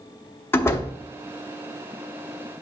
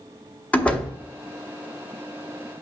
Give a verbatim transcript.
(no speech)